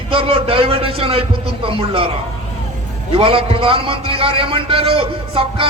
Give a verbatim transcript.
ఇద్దరులో డైవర్టేషన్ అయిపోతుంది తమ్ముళ్ళారా. ఇవాళ ప్రధానమంత్రి గారు ఏమంటారు, సబ్కా